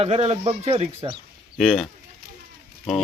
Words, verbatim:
ઘરે લગભગ છે રિક્ષા એ